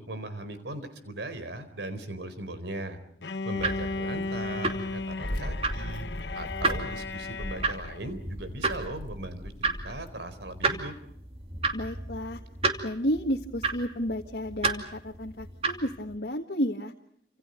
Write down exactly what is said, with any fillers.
Untuk memahami konteks budaya dan simbol-simbolnya, membaca pengantar, catatan kaki, atau diskusi pembaca lain juga bisa loh membantu cerita terasa lebih hidup. Baiklah, jadi diskusi pembaca dan catatan kaki bisa membantu ya.